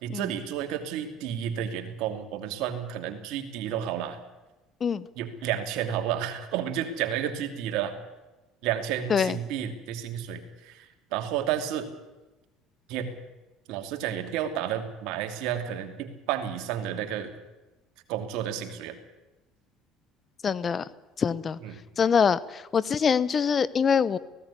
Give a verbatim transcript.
你这里嗯做一个最低的员工，我们算可能最低都好了，嗯，有两千好不好？我们就讲了一个最低的啦，两千新对，币的薪水，然后但是也老实讲也吊打了马来西亚可能一半以上的那个工作的薪水啊。真的真的嗯真的，我之前就是因为我